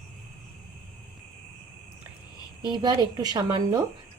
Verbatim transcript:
এইবার একটু সামান্য